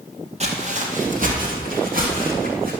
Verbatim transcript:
(no speech)